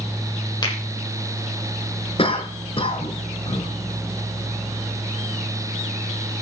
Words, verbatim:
(no speech)